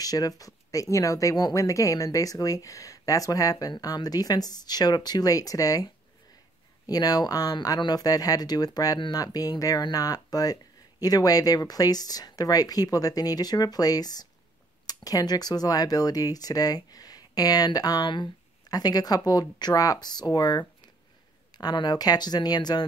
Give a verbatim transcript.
should have, you know, they won't win the game. And basically that's what happened. Um, the defense showed up too late today. You know, um, I don't know if that had to do with Braden not being there or not, but either way, they replaced the right people that they needed to replace. Kendricks was a liability today. And um, I think a couple drops or, I don't know, catches in the end zone